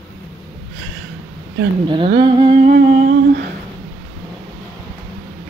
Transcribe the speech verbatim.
Dun, dun, dun, dun.